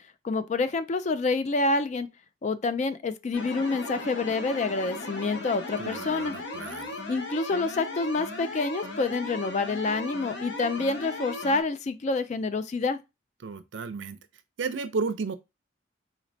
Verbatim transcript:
como por ejemplo sonreírle a alguien o también escribir un mensaje breve de agradecimiento a otra persona. Incluso los actos más pequeños pueden renovar el ánimo y también reforzar el ciclo de generosidad. Totalmente. Ya dime por último,